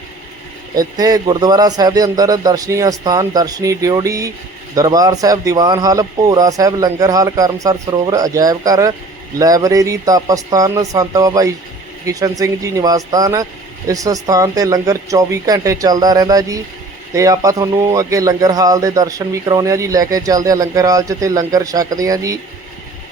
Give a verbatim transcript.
ਇੱਥੇ ਗੁਰਦੁਆਰਾ ਸਾਹਿਬ ਦੇ ਅੰਦਰ ਦਰਸ਼ਨੀ ਅਸਥਾਨ, ਦਰਸ਼ਨੀ ਡਿਓੜੀ, ਦਰਬਾਰ ਸਾਹਿਬ, ਦੀਵਾਨ ਹਾਲ, ਭੋਰਾ ਸਾਹਿਬ, ਲੰਗਰ ਹਾਲ, ਕਰਮਸਰ ਸਰੋਵਰ, ਅਜਾਇਬ ਘਰ, ਲਾਇਬ੍ਰੇਰੀ, ਤਪ ਅਸਥਾਨ, ਸੰਤ ਬਾਬਾ ਕਿਸ਼ਨ ਸਿੰਘ ਜੀ ਨਿਵਾਸ ਸਥਾਨ। ਇਸ ਸਥਾਨ 'ਤੇ ਲੰਗਰ ਚੌਵੀ ਘੰਟੇ ਚੱਲਦਾ ਰਹਿੰਦਾ ਜੀ। ਅਤੇ ਆਪਾਂ ਤੁਹਾਨੂੰ ਅੱਗੇ ਲੰਗਰ ਹਾਲ ਦੇ ਦਰਸ਼ਨ ਵੀ ਕਰਾਉਂਦੇ ਹਾਂ ਜੀ। ਲੈ ਕੇ ਚੱਲਦੇ ਹਾਂ ਲੰਗਰ ਹਾਲ 'ਚ ਅਤੇ ਲੰਗਰ ਛਕਦੇ ਹਾਂ ਜੀ।